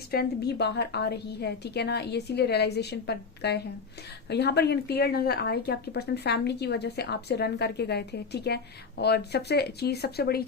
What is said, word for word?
Strength भी बाहर आ रही है, ठीक है ना, ये इसीलिए रियलाइजेशन पर गए हैं। यहाँ पर ये क्लियर नजर आ रहा है कि आपके पर्सन फैमिली की वजह से आपसे रन करके गए थे, ठीक है। और सबसे चीज सबसे बड़ी